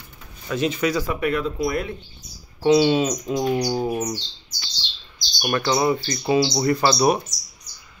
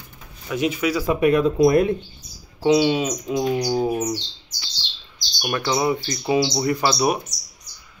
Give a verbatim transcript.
A gente fez essa pegada com ele, com o... Como é que é o nome? Com o borrifador.